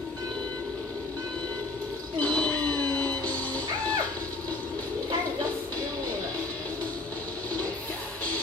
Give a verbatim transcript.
(no speech)